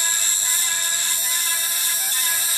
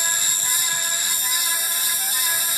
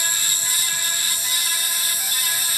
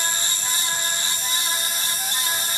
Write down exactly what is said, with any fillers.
(no speech)